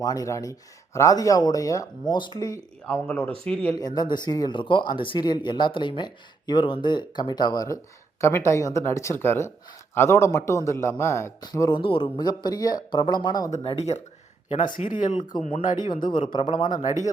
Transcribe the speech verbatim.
வாணி ராணி, ராதிகாவுடைய mostly அவங்களோட serial எந்தெந்த serial இருக்கோ அந்த சீரியல் எல்லாத்துலேயுமே இவர் வந்து கமிட் ஆவார், கமிட் ஆகி வந்து நடிச்சிருக்காரு. அதோடு மட்டும் வந்து இல்லாமல் இவர் வந்து ஒரு மிகப்பெரிய பிரபலமான வந்து நடிகர். ஏன்னா சீரியலுக்கு முன்னாடி வந்து ஒரு பிரபலமான நடிகர்